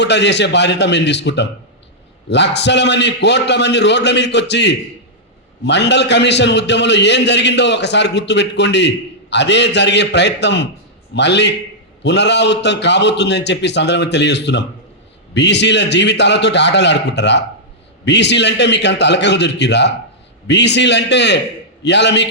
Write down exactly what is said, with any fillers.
పూట చేసే బాధ్యత మేము తీసుకుంటాం. లక్షల మంది కోట్ల మంది రోడ్ల మీదకి వచ్చి మండల్ కమిషన్ ఉద్యమంలో ఏం జరిగిందో ఒకసారి గుర్తుపెట్టుకోండి. అదే జరిగే ప్రయత్నం మళ్ళీ పునరావృతం కాబోతుందని చెప్పి సందర్భంగా తెలియజేస్తున్నాం. బీసీల జీవితాలతో ఆటలు ఆడుకుంటారా? బీసీలు అంటే మీకు అంత అలకగా దొరికిరా? బీసీలు అంటే ఇవాళ మీకు